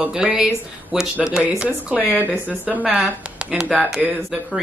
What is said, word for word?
glaze, which the glaze is clear. This is the matte, and that is the cream.